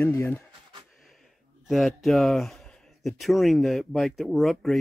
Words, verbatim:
Indian that uh, the touring the bike that we're upgrading